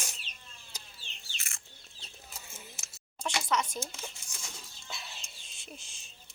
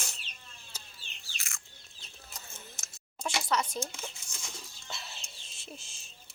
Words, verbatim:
Apa siya sa asin? Shish.